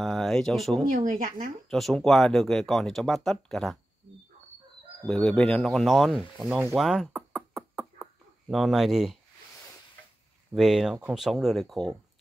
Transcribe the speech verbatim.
À, ấy cháu xuống nhiều người dặn lắm. Cháu xuống qua được cái con thì cháu bắt tất cả nào. Bởi vì bên đó nó còn non, còn non quá. Non này thì về nó không sống được để khổ.